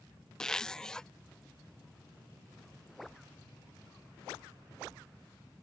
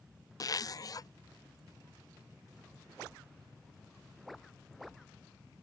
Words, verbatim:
(no speech)